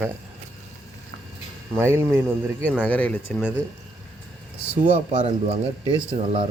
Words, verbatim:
மயில் மீன் வந்திருக்கு, நகரையில் சின்னது. சுவா பாறைண்டுவாங்க, டேஸ்ட்டு நல்லாயிருக்கும்.